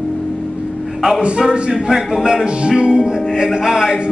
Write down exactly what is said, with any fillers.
I was searching, packed the letters U and I.